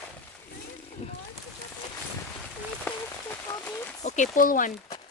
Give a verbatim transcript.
Okay, pull one.